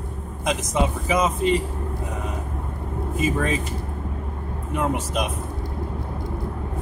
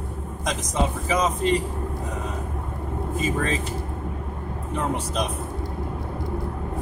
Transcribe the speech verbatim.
Had to stop for coffee, uh, tea break, normal stuff.